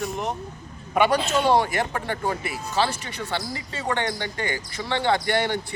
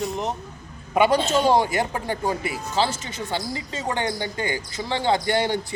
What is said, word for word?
లో ప్రపంచంలో ఏర్పడినటువంటి కాన్స్టిట్యూషన్స్ అన్నిటినీ కూడా ఏంటంటే క్షుణ్ణంగా అధ్యయనం